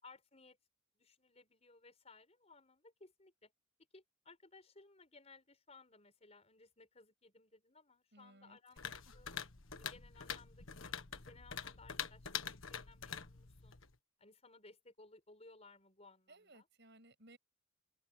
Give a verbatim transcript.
art niyet düşünülebiliyor vs. O anlamda kesinlikle. Peki, arkadaşlarınla genelde şu anda mesela öncesinde kazık yedim dedin ama şu anda Hımm. aran nasıl? Genel anlamdaki genel anlamda arkadaşların ilişkilerinden memnun musun? Hani, sana destek olu oluyorlar mı bu anlamda? Evet, yani, me